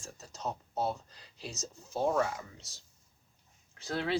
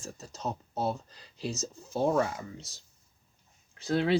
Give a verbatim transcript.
at the top of his forearms. So there is